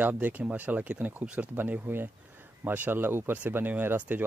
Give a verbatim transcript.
आप देखें माशाल्लाह कितने खूबसूरत बने हुए हैं, माशाल्लाह ऊपर से बने हुए हैं रास्ते जो